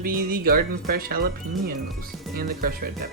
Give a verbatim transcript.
be the garden fresh jalapenos and the crushed red pepper.